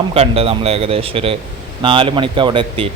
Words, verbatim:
കണ്ട് നമ്മൾ ഏകദേശം ഒരു നാല് മണിക്ക് അവിടെ എത്തി.